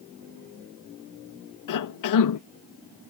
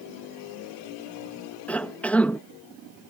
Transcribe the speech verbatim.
(no speech)